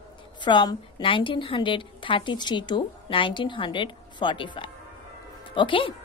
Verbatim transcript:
from nineteen thirty-three to nineteen forty-five. Okay.